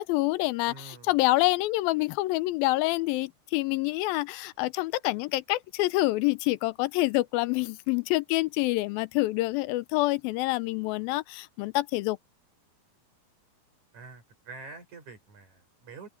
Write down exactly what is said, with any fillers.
các thứ để mà cho Ừm. béo lên ấy, nhưng mà mình không thấy mình béo lên. Thì thì mình nghĩ là, ờ, trong tất cả những cái cách chưa thử thì chỉ có có thể dục là mình mình chưa kiên trì để mà thử được ừ, thôi. Thế nên là mình muốn á, muốn tập thể dục. À, thực ra á, cái việc mà béo